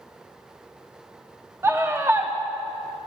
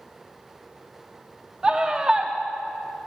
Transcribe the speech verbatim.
(no speech)